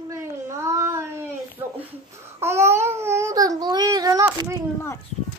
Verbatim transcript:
Being nice. Oh, they're bleeding, not being nice.